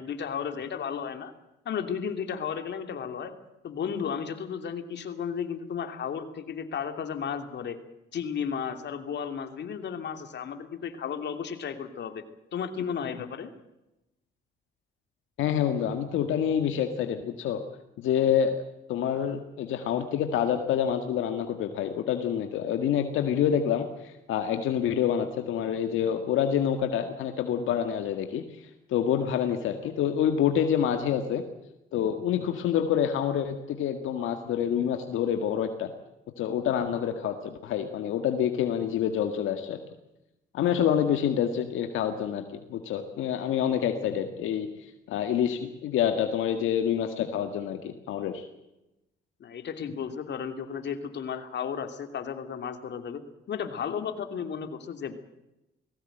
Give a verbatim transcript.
দুই টা হাওরে যাই। এটা ভালো হয় না। আমরা দুই দিন দুই টা হাওরে গেলাম, এটা ভালো হয়। তো বন্ধু, আমি যতদূর জানি কিশোরগঞ্জে কিন্তু তোমার হাওর থেকে যে তাজা তাজা মাছ ধরে, চিংড়ি মাছ আর বোয়াল মাছ, বিভিন্ন ধরনের মাছ আছে। আমাদের কিন্তু এই খাবারগুলো অবশ্যই ট্রাই করতে হবে। তোমার কি মনে হয় এই ব্যাপারে? হ্যাঁ হ্যাঁ বন্ধু, আমি তো ওটা নিয়েই বেশি এক্সাইটেড, বুঝছো? যে তোমার এই যে হাওর থেকে তাজা তাজা মাছগুলো রান্না করবে ভাই, ওটার জন্যই তো ওদিন একটা ভিডিও দেখলাম। আহ একজন ভিডিও বানাচ্ছে তোমার, এই যে ওরা যে নৌকাটা, ওখানে একটা বোট ভাড়া নেওয়া যায় দেখি। তো বোট ভাড়া নিছে আর কি। তো ওই বোটে যে মাঝি আছে, তো উনি খুব সুন্দর করে হাওরের থেকে একদম মাছ ধরে, রুই মাছ ধরে বড় একটা, বুঝছো, ওটা রান্না করে খাওয়াচ্ছে ভাই। মানে ওটা দেখে মানে জিভে জল চলে আসছে আর কি। আমি আসলে অনেক বেশি ইন্টারেস্টেড এর খাওয়ার জন্য আর কি, বুঝছো। আহ, আমি অনেক এক্সাইটেড এই আহ, ইলিশ ইয়াটা, তোমার এই যে রুই মাছটা খাওয়ার জন্য আর কি, হাওরের। না, এটা ঠিক বলছো। কারণ কি, ওখানে যেহেতু তোমার হাওর আছে, তাজা তাজা মাছ ধরা যাবে। তুমি একটা ভালো কথা তুমি মনে করছো যে